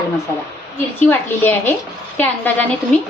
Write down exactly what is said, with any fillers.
मसाला मिरची वाटलेली आहे त्या अंदाजाने तुम्ही